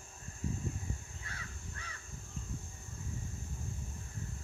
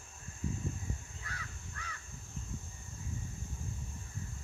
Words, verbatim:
(no speech)